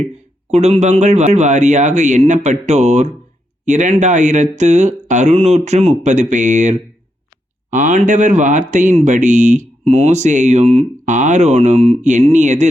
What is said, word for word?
குடும்பங்கள் வாரியாக எண்ணப்பட்டோர் இரண்டாயிரத்து அறுநூற்று முப்பது பேர். ஆண்டவர் வார்த்தையின்படி மோசேயும் ஆரோனும் எண்ணியது